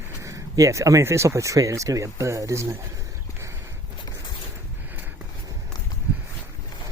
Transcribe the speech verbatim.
Yeah, if, I mean, if it's up a tree, it's going to be a bird, isn't it?